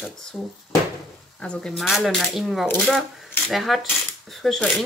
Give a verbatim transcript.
dazu. Also gemahlener Ingwer oder wer hat frischer Ingwer